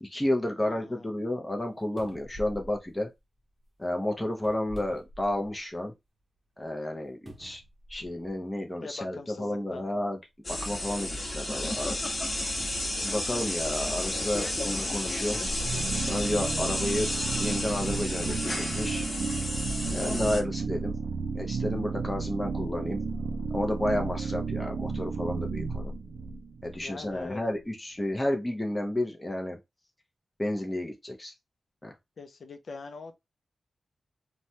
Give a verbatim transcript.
iki yıldır garajda duruyor. Adam kullanmıyor. Şu anda Bakü'de. E, motoru falan da dağılmış şu an. E, yani hiç şey ne, neydi onu? Servise falan da ha, bakıma falan da gittiler. Bakalım ya. Arası da onunla konuşuyor. Önce arabayı yeniden Azerbaycan'a götürecekmiş. Yani daha hayırlısı dedim. Ya istedim burada kalsın, ben kullanayım. Ama da bayağı masraf ya. Motoru falan da büyük onun. E düşünsene yani, her üç her bir günden bir yani benzinliğe gideceksin. Heh. Kesinlikle yani o